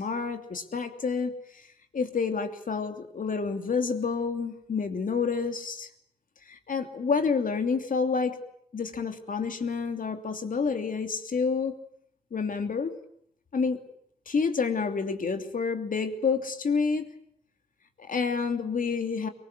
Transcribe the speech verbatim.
smart, respected, if they like felt a little invisible, maybe noticed, and whether learning felt like this kind of punishment or possibility. I still remember. I mean, kids are not really good for big books to read, and we